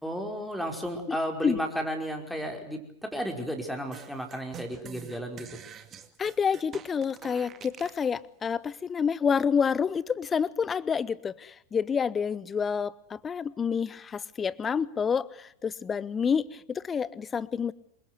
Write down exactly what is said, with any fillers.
Oh, langsung, eee, beli Mhm. makanan yang kayak di tapi ada juga di sana maksudnya makanan yang kayak di pinggir jalan gitu? Ada, jadi kalau kayak kita kayak, eee, apa sih namanya, warung-warung itu di sana pun ada gitu. Jadi ada yang jual, apa, mie khas Vietnam, Pho, terus banh mi, itu kayak di samping